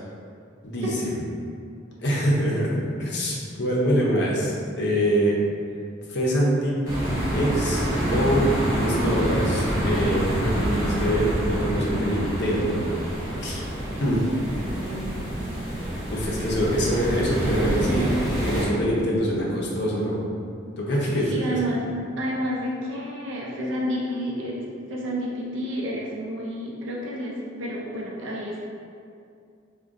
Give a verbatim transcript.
Dice, jugándole más. Eh, ¿Fes antic ex o stogas? Eh, antic es de la función del intento. Mm. Uf, es que eso, eso, eso que me decir, la función del intento suena costoso, ¿no? ¿Tú qué Sí, piensas? además, además de que Fesandipidi es, Fesandipiti es muy, creo que sí es, pero bueno, ahí está.